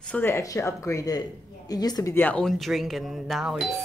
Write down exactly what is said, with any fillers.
So they actually upgraded. Yeah. It used to be their own drink and now it's